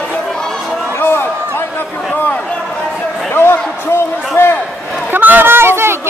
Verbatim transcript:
Noah, tighten up your guard. Noah, control his head. Come on, Isaac.